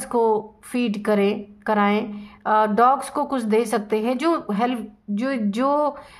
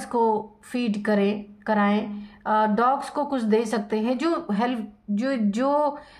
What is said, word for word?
को फीड करें कराएं, डॉग्स को कुछ दे सकते हैं जो हेल्प जो जो